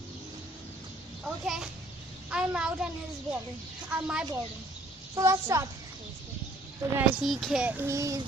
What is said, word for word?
Okay, I'm out on his boarding, on my boarding. So let's start. So guys, he can't, he's